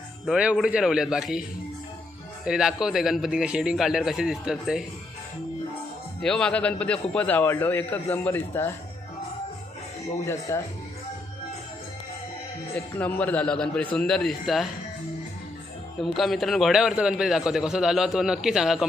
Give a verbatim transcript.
डोळे उघडूचे रावल्यात बाकी तरी दाखवते गणपती शेडिंग काढल्यावर कसे दिसतात ते. हे माका गणपती खूपच आवडलो, एकच नंबर दिसता, बघू शकता एक नंबर झालो गणपती, सुंदर दिसता. तुमका मित्रांनो घोड्यावरचा गणपती दाखवते कसं झालो तो नक्की सांगा.